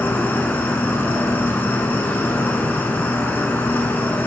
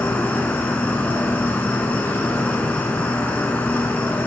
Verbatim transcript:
(no speech)